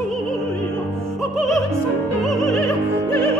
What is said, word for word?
(no speech)